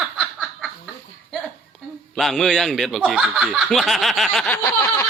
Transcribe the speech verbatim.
ล้างมือยังเด็ดบักกี้บักกี้